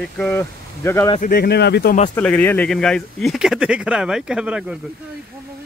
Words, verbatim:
एक जगह वैसे देखने में अभी तो मस्त लग रही है, लेकिन गाइस ये क्या देख रहा है भाई कैमरा खोल खोल।